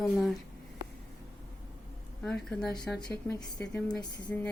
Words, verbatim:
Arkadaşlar çekmek istedim ve sizinle